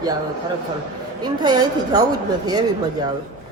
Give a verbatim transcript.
આવે ખરેખર એમ થાય અહીંથી જવું જ નથી, એવી મજા આવે.